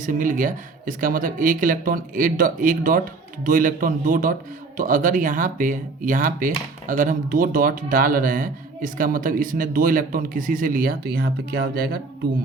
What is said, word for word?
से मिल गया, इसका मतलब एक इलेक्ट्रॉन एक एक डॉट, दो इलेक्ट्रॉन दो डॉट। तो अगर यहाँ पे यहाँ पे अगर हम दो डॉट डाल रहे हैं, इसका मतलब इसने दो इलेक्ट्रॉन किसी से लिया, तो यहाँ पे क्या हो जाएगा टू